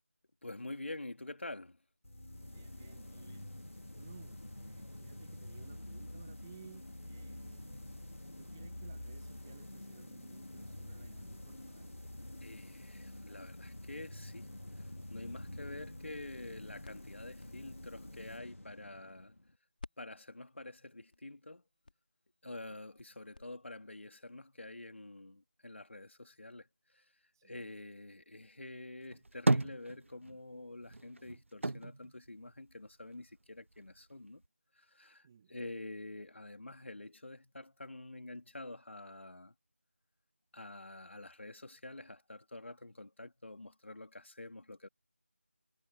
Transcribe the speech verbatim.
Pues muy bien, ¿y tú qué tal? Bien, bien, todo bien. Bueno, fíjate que tenía una pregunta para ti. Eh, ¿tú crees que las redes sociales pusieron mucho sobre la inclusión? Eh, la verdad es que sí. No hay más que ver que la cantidad de filtros que hay para, para hacernos parecer distintos, Ujú. eh, y sobre todo para embellecernos, que hay en, en las redes sociales. Sí, Eh, es, es terrible ver cómo la gente distorsiona tanto esa imagen que no sabe ni siquiera quiénes son, ¿no? ujú, Eh, además, el hecho de estar tan enganchados a, a, a las redes sociales, a estar todo el rato en contacto, mostrar lo que hacemos, lo que